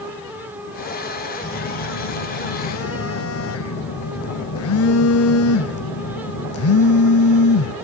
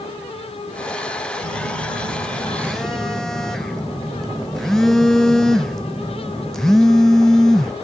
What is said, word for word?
(no speech)